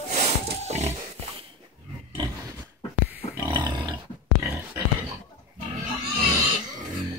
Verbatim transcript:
(no speech)